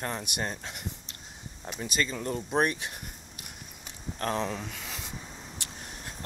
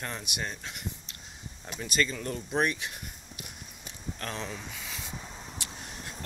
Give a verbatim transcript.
content. I've been taking a little break. Um,